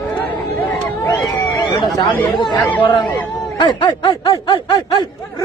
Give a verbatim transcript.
சாமி எடுத்து போடுறாங்க.